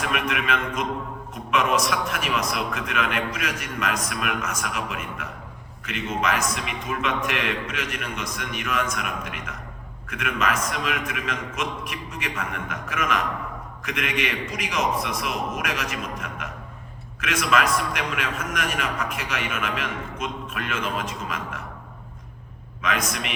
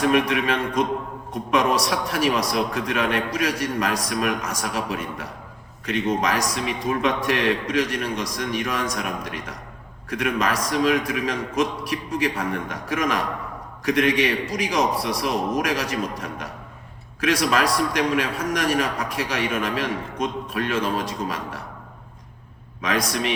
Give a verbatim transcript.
말씀을 들으면 곧, 곧바로 사탄이 와서 그들 안에 뿌려진 말씀을 앗아가 버린다. 그리고 말씀이 돌밭에 뿌려지는 것은 이러한 사람들이다. 그들은 말씀을 들으면 곧 기쁘게 받는다. 그러나 그들에게 뿌리가 없어서 오래가지 못한다. 그래서 말씀 때문에 환난이나 박해가 일어나면 곧 걸려 넘어지고 만다. 말씀이